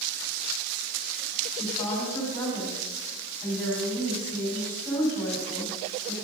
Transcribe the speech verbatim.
The thought of her brother and their release made me so joyful.